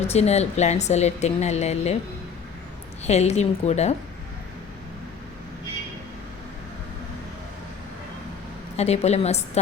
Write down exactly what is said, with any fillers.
original plant ಸೆಲೆಡ್ ತೆಂಗಿನಲ್ಲೇ ಹೆಲ್ದಿಮ್ ಕೂಡ അതേപോലെ മസ്ത